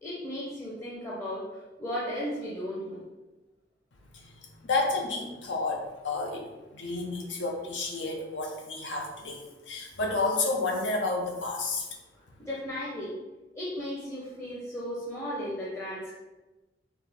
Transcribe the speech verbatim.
It makes you think about what else we don't know. That's a deep thought. Uh, it really makes you appreciate what we have today, but also wonder about the past. Definitely, it makes you feel so small in the grand